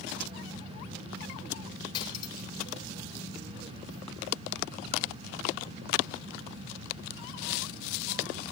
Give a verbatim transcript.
(no speech)